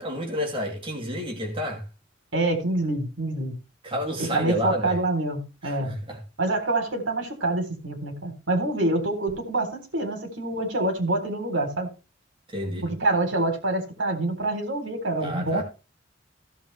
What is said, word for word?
Tá muito nessa Kings League que ele tá? É, Kingsley, Kingsley. O cara não Ele tá sai de meio lá, focado velho. lá mesmo. É. Mas é que eu acho que ele tá machucado esses tempos, né, cara? Mas vamos ver, eu tô, eu tô com bastante esperança que o Ancelotti bota ele no lugar, sabe? Porque, Entendi. cara, o Ancelotti parece que tá vindo pra resolver, cara, algo Tá, bom. tá.